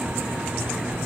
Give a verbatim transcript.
(no speech)